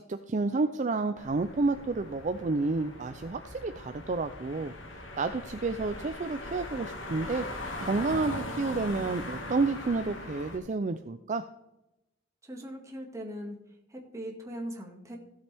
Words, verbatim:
직접 키운 상추랑 방울토마토를 먹어보니 맛이 확실히 다르더라고. 나도 집에서 채소를 키워보고 싶은데 건강하게 키우려면 어떤 기준으로 계획을 세우면 좋을까? 채소를 키울 때는 햇빛, 토양 상태,